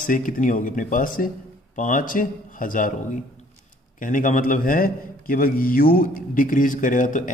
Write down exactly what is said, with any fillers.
से कितनी होगी अपने पास से पाँच हजार होगी। कहने का मतलब है कि भाई u डिक्रीज करेगा तो